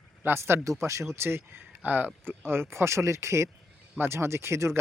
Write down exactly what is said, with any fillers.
রাস্তার দুপাশে হচ্ছে ফসলের ক্ষেত, মাঝে মাঝে খেজুর গাছ।